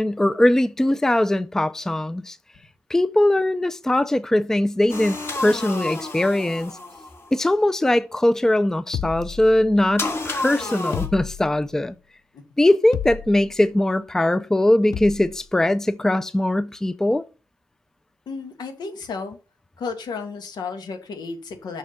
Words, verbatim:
or early two thousand pop songs, people are nostalgic for things they didn't personally experience. It's almost like cultural nostalgia, not personal nostalgia. Do you think that makes it more powerful because it spreads across more people? Mm, I think so. Cultural nostalgia creates a collective